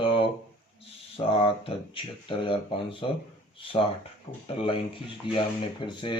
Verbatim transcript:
सात छिहत्तर हजार पाँच सौ साठ टोटल लाइन खींच दिया हमने फिर से।